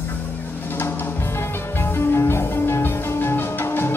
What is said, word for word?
(no speech)